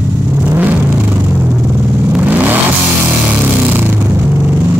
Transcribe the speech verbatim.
(no speech)